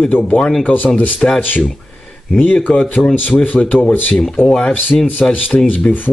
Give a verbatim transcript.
the barnacles on the statue. Miyako turned swiftly towards him. "Oh, I've seen such things before.